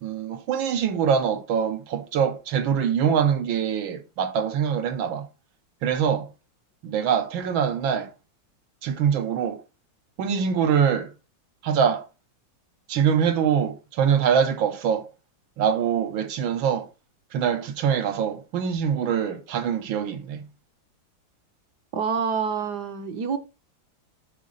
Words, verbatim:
음, 혼인신고라는 어떤 법적 제도를 이용하는 게 맞다고 생각을 했나 봐. 그래서 내가 퇴근하는 날 즉흥적으로 혼인신고를 하자. 지금 해도 전혀 달라질 거 없어. 라고 외치면서 그날 구청에 가서 혼인신고를 박은 기억이 있네. 와, 이거